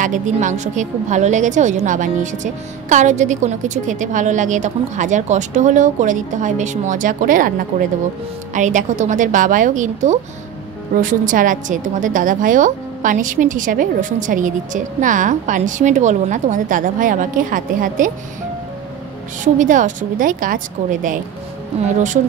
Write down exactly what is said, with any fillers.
আগের দিন মাংস খেয়ে খুব ভালো লেগেছে, ওই জন্য আবার নিয়ে এসেছে। কারোর যদি কোনো কিছু খেতে ভালো লাগে তখন হাজার কষ্ট হলেও করে দিতে হয়, বেশ মজা করে রান্না করে দেবো। আর এই দেখো তোমাদের বাবাও কিন্তু রসুন ছাড়াচ্ছে, তোমাদের দাদাভাইও পানিশমেন্ট হিসাবে রসুন ছাড়িয়ে দিচ্ছে। না পানিশমেন্ট বলবো না, তোমাদের দাদাভাই আমাকে হাতে হাতে সুবিধা অসুবিধায় কাজ করে দেয়। রসুন